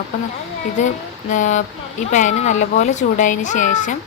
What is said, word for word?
അപ്പോൾ ഇത് ഈ പാന് നല്ലപോലെ ചൂടായതിന് ശേഷം